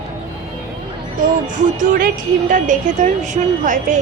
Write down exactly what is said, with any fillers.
তো ভুতুড়ে থিমটা দেখে তো আমি ভীষণ ভয় পেয়ে